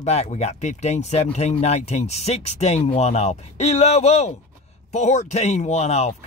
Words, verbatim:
Back, we got fifteen, seventeen, nineteen, sixteen one off, eleven, fourteen one off.